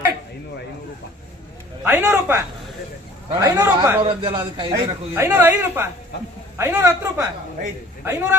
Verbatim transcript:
ಐನೂರು ರೂಪಾಯಿ ಐನೂರು ರೂಪಾಯಿ ಐನೂರ ಐದು ರೂಪಾಯಿ ಐನೂರ ಹತ್ತು ರೂಪಾಯಿ ಐನೂರ